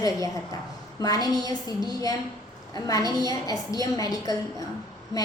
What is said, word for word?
રહ્યા હતા. માનનીય સીડીએમ માનનીય એસડીએમ મેડિકલ